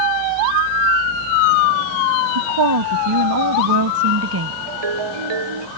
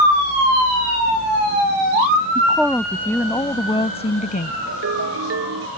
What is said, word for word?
He quarrelled with you and all the world seemed against.